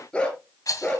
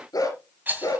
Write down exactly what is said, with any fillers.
(no speech)